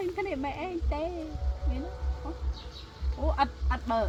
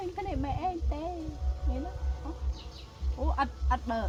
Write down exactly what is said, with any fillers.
cái này mẹ anh tê. Ủa ạch ạch bờ.